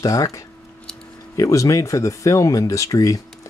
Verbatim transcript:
stock. It was made for the film industry,